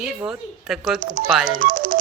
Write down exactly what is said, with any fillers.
И вот такой купальник.